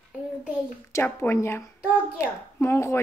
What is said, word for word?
New Delhi. Japonia. Tokyo. Mongolia.